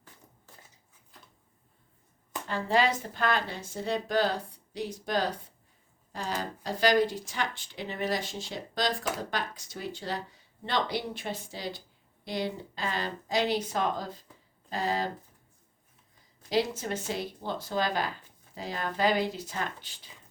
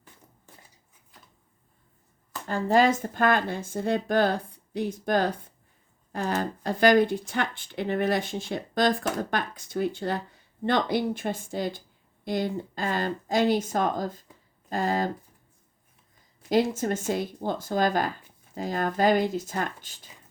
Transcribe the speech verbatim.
And there's the partner. So they're both, these both um, are very detached in a relationship. Both got their backs to each other. Not interested in um, any sort of um, intimacy whatsoever. They are very detached.